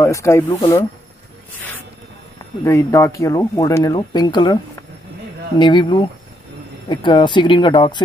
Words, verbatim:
sky blue colour, dark yellow, golden yellow, pink colour, navy blue, एक सी green का dark से